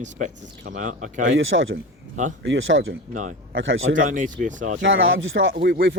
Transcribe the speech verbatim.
Inspectors come out, okay? Are you a sergeant? Huh? Are you a sergeant? No. Okay, so I don't need to be a sergeant. No, no, right? I'm just, we, we've